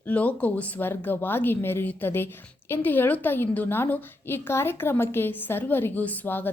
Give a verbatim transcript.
ಲೋಕವು ಸ್ವರ್ಗವಾಗಿ ಮೆರೆಯುತ್ತದೆ ಎಂದು ಹೇಳುತ್ತಾ ಇಂದು ನಾನು ಈ ಕಾರ್ಯಕ್ರಮಕ್ಕೆ ಸರ್ವರಿಗೂ ಸ್ವಾಗತ